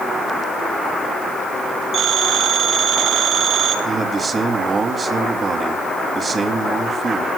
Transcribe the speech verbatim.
They have the same long, slender body, the same long feet,